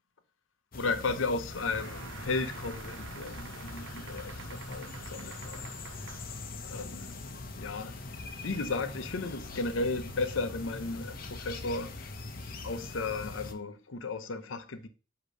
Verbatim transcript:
Oder quasi aus einem Feld kommt, wenn wir ähm, ja, wie gesagt, ich finde es generell besser, wenn mein Professor aus der, also gut aus seinem Fachgebiet